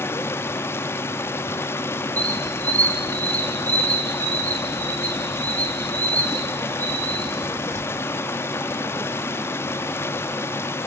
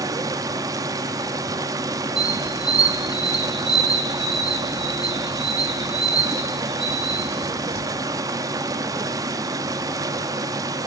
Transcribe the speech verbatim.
(no speech)